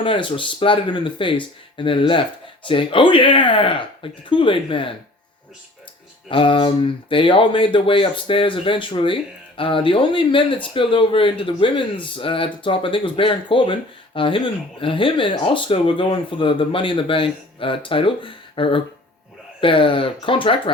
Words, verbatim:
dinosaur, splattered him in the face, and then left, saying, "Oh yeah!" like the Kool-Aid Man. Um, they all made their way upstairs eventually. Uh, the only men that spilled over into the women's uh, at the top, I think, was Baron Corbin. Uh, him and uh, him and Oscar were going for the, the Money in the Bank uh, title, or, or uh, contract, rather.